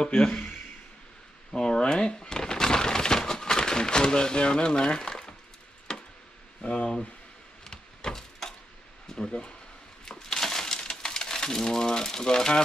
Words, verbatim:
Help you. All right. And pour that down in there. Um, there we go. You want about half